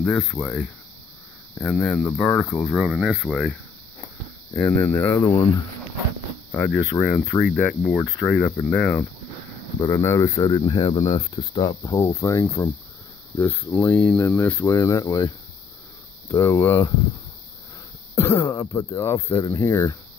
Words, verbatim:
this way, and then the vertical's running this way, and then the other one I just ran three deck boards straight up and down. But I noticed I didn't have enough to stop the whole thing from just leaning this way and that way. So uh, I put the offset in here